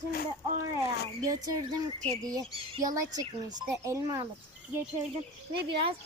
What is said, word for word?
Şimdi oraya götürdüm kediyi. Yola çıkmıştı. Elime alıp götürdüm ve biraz